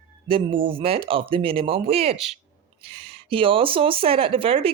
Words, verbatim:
the movement of the minimum wage. He also said at the very